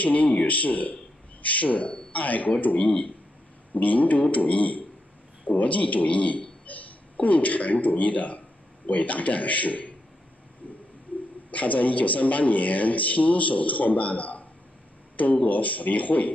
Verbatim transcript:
庆龄女士是爱国主义、民主主义、国际主义、共产主义的伟大战士。她在一九三八年亲手创办了中国福利会。